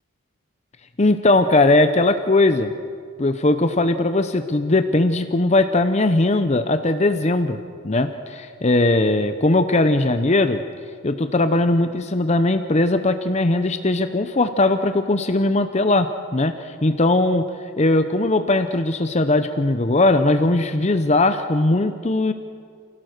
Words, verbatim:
Então, cara, é aquela coisa. Foi o que eu falei para você. Tudo depende de como vai estar a minha renda até dezembro, né? É, como eu quero em janeiro, eu estou trabalhando muito em cima da minha empresa para que minha renda esteja confortável para que eu consiga me manter lá, né? Então, eu, como meu pai entrou de sociedade comigo agora, nós vamos visar muito